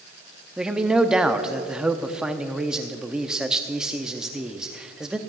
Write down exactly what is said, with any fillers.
There can be no doubt that the hope of finding reason to believe such theses as these has been